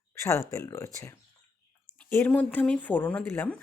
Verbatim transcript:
সাদা তেল রয়েছে। এর মধ্যে আমি ফোড়নও দিলাম